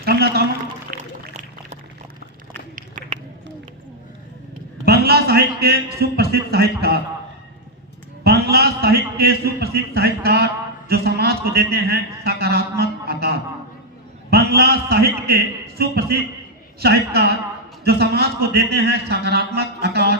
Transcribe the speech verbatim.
Tama-tama. Bangla साहित्य के सुप्रसिद्ध साहित्यकार बांग्ला साहित्य के सुप्रसिद्ध साहित्यकार जो समाज को देते हैं सकारात्मक आकार। बांग्ला साहित्य के सुप्रसिद्ध साहित्यकार जो समाज को देते हैं सकारात्मक आकार